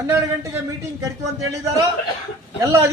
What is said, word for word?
ಹನ್ನೆರಡು ಗಂಟೆಗೆ ಮೀಟಿಂಗ್ ಕರಿತು ಅಂತ ಹೇಳಿದಾರ ಎಲ್ಲ